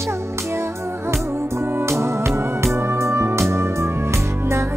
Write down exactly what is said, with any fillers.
上飘过，那